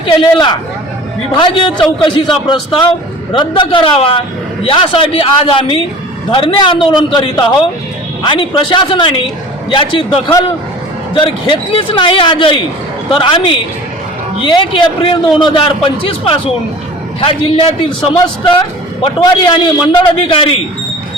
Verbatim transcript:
केलेला विभागीय चौकशीचा प्रस्ताव रद्द करावा यासाठी आज आम्ही धरणे आंदोलन करीत आहोत आणि प्रशासनाने याची दखल जर घेतलीच नाही आजही तर आम्ही एक एप्रिल दोन हजार पंचवीस पासून ह्या जिल्ह्यातील समस्त पटवारी आणि मंडळ अधिकारी